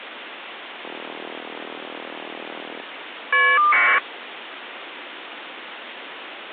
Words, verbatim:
(no speech)